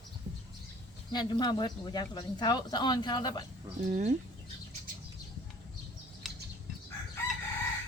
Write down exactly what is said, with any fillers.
งานจุ่มห้าเบิร์ดบูยักษ์แบบเขาสะออนเขาแล้วแบบอืม